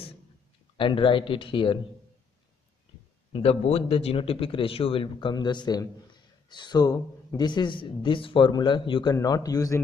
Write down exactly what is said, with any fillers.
and write it here, the both the genotypic ratio will become the same. So this is this formula you cannot use in